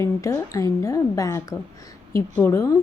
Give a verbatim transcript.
Front and back. ఇప్పుడు